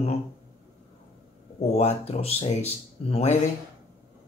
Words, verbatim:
uno, cuatro, seis, nueve,